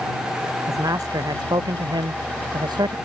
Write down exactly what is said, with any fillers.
His master had spoken to him of a certain